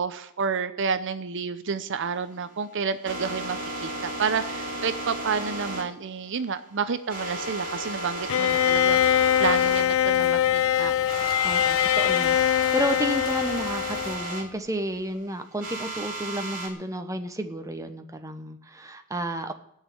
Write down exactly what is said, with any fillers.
off or kaya ng leave dun sa araw na kung kailan talaga kayo makikita para kahit papaano naman, eh, yun nga, makita mo na sila kasi nabanggit mo na talagang plano niyo na 'to na magkita. Oo, totoo 'yan. Pero tingin ko nga na nakakatulong kasi yun nga, konting uto-uto lang naman dun, okey na siguro yun, nagkarang, ah